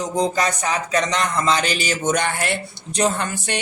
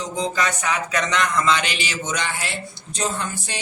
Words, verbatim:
लोगों का साथ करना हमारे लिए बुरा है, जो हमसे